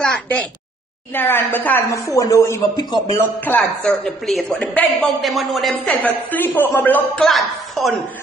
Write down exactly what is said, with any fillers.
clot there. Ignorant because my phone don't even pick up blood clot certain place. But the bed bug them I know themselves and sleep out my blood clot, son.